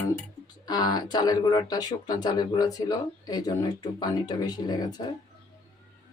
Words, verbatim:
চালের গুঁড়োটা শুকনো চালের গুঁড়ো ছিল, এই জন্য একটু পানিটা বেশি লেগেছে।